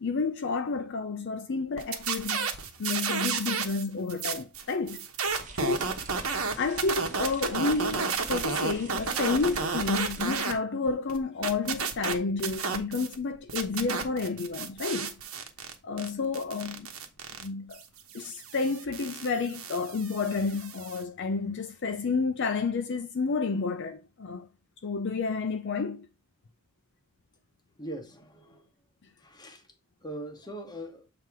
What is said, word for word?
Even short workouts or simple activities make a big difference over time, right? So I think uh, we, so to say, uh, saying we have to overcome all these challenges becomes much easier for everyone, right? Uh, so uh, staying fit is very uh, important, uh, and just facing challenges is more important. Uh, so do you have any point? Yes. Uh, so uh,